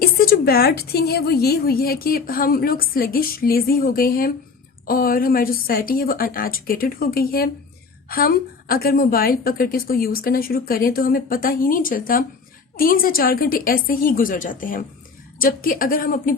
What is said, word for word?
इससे जो bad thing है वो ये हुई है कि हम लोग स्लगिश, लेजी हो गए हैं और हमारी जो सोसाइटी है वो अनएजुकेटेड हो गई है। हम अगर मोबाइल पकड़ के इसको यूज करना शुरू करें तो हमें पता ही नहीं चलता, तीन से चार घंटे ऐसे ही गुजर जाते हैं। जबकि अगर हम अपनी